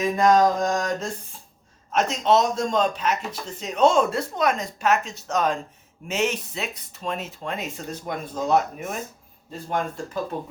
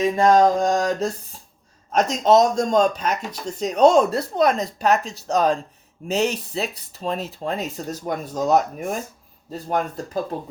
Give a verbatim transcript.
now uh, this, I think all of them are packaged the same. Oh, this one is packaged on May sixth, twenty twenty. So this one is a lot newer. This one is the purple